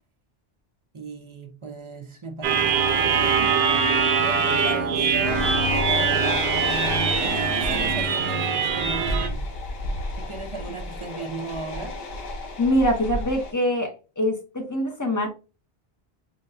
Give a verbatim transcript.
Y pues me parece que publicar el video pues quizás no sería tan suficiente. ¿Tú tienes alguna que estés viendo ahora? Mira, fíjate que este fin de semana